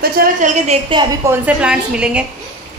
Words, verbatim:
तो चलो चल के देखते हैं अभी कौन से प्लांट्स मिलेंगे।